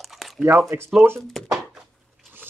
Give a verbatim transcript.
We out. Explosion.